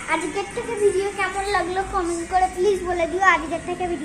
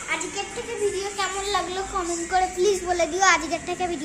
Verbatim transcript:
আজকের থেকে ভিডিও কেমন লাগলো কমেন্ট করে প্লিজ বলে দিও। আজকের থেকে ভিডিও